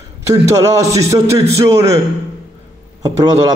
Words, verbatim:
Tenta l'assist, attenzione! Ha provato la